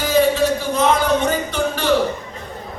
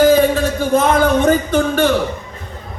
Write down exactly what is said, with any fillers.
எங்களுக்கு வாழ உரித்துண்டு